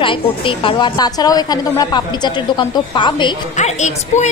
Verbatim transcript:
Try করতেই পারো। আর তাছাড়াও এখানে তোমরা পাপড়ি চাটের দোকান তো পাবেই। আর এক্সপো